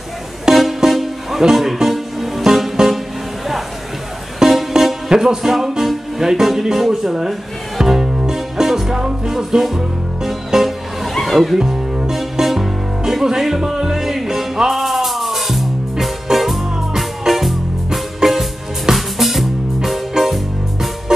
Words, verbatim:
Dat is het. Het was koud. Ja, je kan het je niet voorstellen, hè. Het was koud, het was donker. Ook niet. En ik was helemaal alleen. Ah!